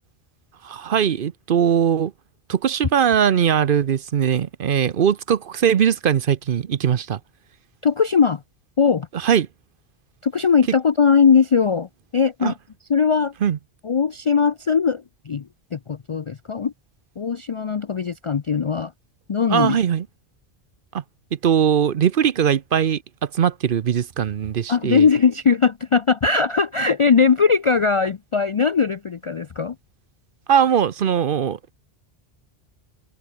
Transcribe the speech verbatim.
はい、えっと、徳島にあるですね、えー大塚国際美術館に最近行きました。徳島。お、はい、徳島行ったけ、ことないんですよ。え、あ、な、それは、うん、大島紬ってことですか？ん大島なんとか美術館っていうのは、どんなあ、はい、美術？はい。あ、えっと、レプリカがいっぱい集まってる美術館でしあ、全て、然違った。え、レプリカがいっぱい。何のレプリカですか？あ、もう、その、